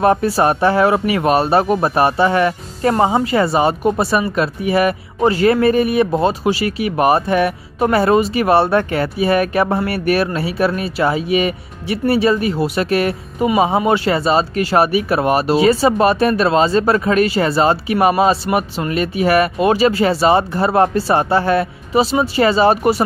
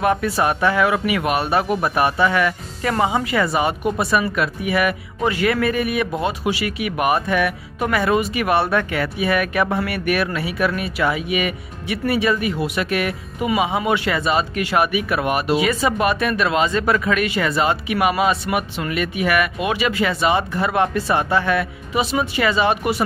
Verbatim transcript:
वापस आता है और अपनी वालदा को बताता है कि माहम शहजाद को पसंद करती है और ये मेरे लिए बहुत खुशी की बात है। तो महरोज़ की वालदा कहती है कि अब हमें देर नहीं करनी चाहिए, जितनी जल्दी हो सके तुम माहम और शहजाद की शादी करवा दो। ये सब बातें दरवाजे पर खड़ी शहजाद की मामा असमत सुन लेती है और जब शहजाद घर वापस आता है तो असमत शहजाद को